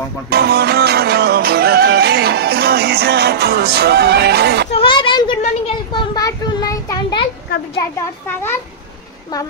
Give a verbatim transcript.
So hi and good morning, welcome back to my channel Kabita dot Sagar. Mama